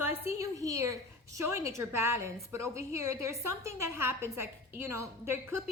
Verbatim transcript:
So I see you here showing that you're balanced, but over here, there's something that happens, like, you know, there could be